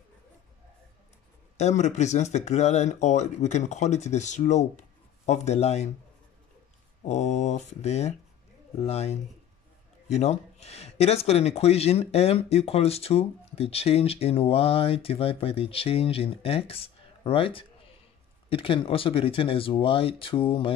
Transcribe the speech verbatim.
M represents the gradient, or we can call it the slope of the line. Of the line. You know, it has got an equation, M equals to the change in Y divided by the change in X, right? It can also be written as Y two minus